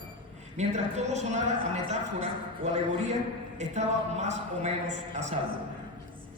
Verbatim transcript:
Mientras todo sonara a metáfora o alegoría, estaba más o menos a salvo.